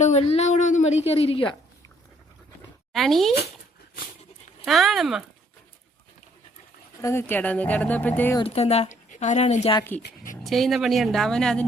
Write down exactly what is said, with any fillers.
எல்லாம் கூட வந்து மடி கறி இருக்கா அனி ஆனம்மா കിടന്ന് കിടന്ന് കിടന്നപ്പോഴത്തേക്ക് ഒരുത്തന്താ ആരാണ് ജാക്കി ചെയ്യുന്ന പണിയുണ്ട് അവൻ അതിന്